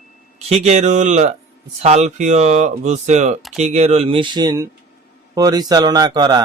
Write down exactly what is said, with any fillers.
খিগেরুল সালফিও বুসেও খিগেরুল machine পরিচালনা করা